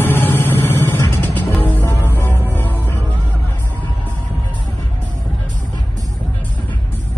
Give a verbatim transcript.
(no speech)